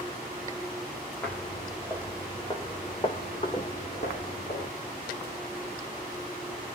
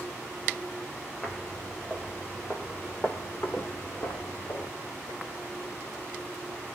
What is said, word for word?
(no speech)